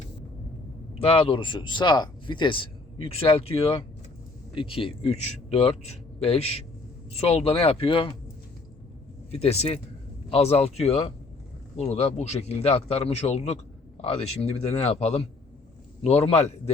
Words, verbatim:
Daha doğrusu sağ vites yükseltiyor. iki, üç, dört, beş. Solda ne yapıyor? Vitesi azaltıyor. Bunu da bu şekilde aktarmış olduk. Hadi şimdi bir de ne yapalım? Normal